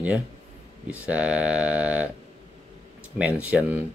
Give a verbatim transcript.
ya bisa mention